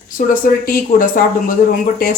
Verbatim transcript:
சுட சுட டீ கூட சாப்பிடும்போது ரொம்ப டேஸ்ட்